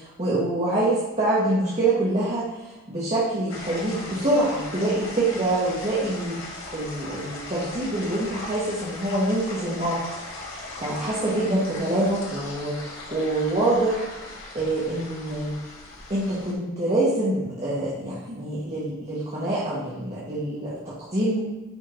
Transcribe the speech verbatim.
و- وعايز تعرض المشكلة كلها بشكل يخليك بسرعة تلاقي الفكرة وتلاقي ال- ال- الترتيب اللي انت حاسس ان هو ينقذ الموقف. فحاسة جدا بكلامك و- وواضح آه، ان انت كنت راسم آه، يعني لل- للقناة او لل- للتقديم